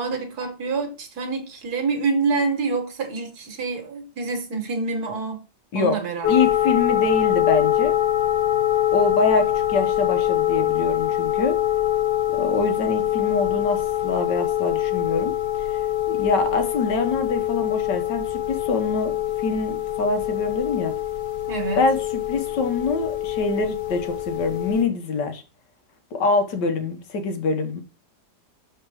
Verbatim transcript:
Leonardo DiCaprio Titanic'le mi ünlendi yoksa ilk şey dizisinin filmi mi o? Onu Yok, da merak ilk ediyorum. filmi değildi bence. O bayağı küçük yaşta başladı diye biliyorum çünkü. O yüzden ilk film olduğunu asla ve asla düşünmüyorum. Ya asıl Leonardo'yu falan boş ver. Sen sürpriz sonlu film falan seviyorum dedin ya. Ben Evet. sürpriz sonlu şeyleri de çok seviyorum. Mini diziler. Bu altı bölüm, sekiz bölüm.